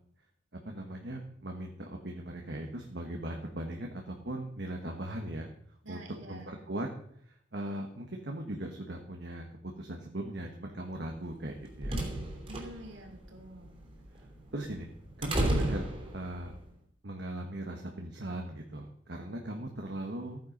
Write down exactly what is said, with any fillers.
Apa namanya, meminta opini mereka itu sebagai bahan perbandingan ataupun nilai tambahan ya, Nah, untuk iya. memperkuat, eee, mungkin kamu juga sudah punya keputusan sebelumnya, cuman kamu ragu kayak gitu ya. Mmm, iya betul. Terus ini, kamu pernah nggak, eee, mengalami rasa penyesalan gitu, karena kamu terlalu